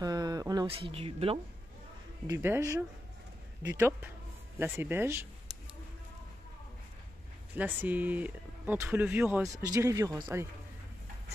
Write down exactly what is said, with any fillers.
Euh, on a aussi du blanc, du beige, du taupe. Là c'est beige. Là c'est entre le vieux rose, je dirais vieux rose, allez.